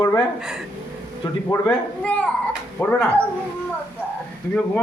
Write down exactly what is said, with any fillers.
পড়বে চটি পড়বে পড়বে না তুমিও ঘুমাও